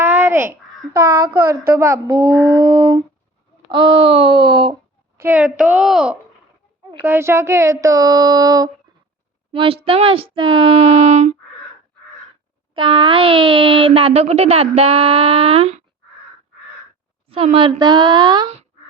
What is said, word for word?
अरे का करतो बाबू? ओ खेळतो. कशा खेळतो? मस्त मस्त. काय दादा कुठे? दादा समर्थ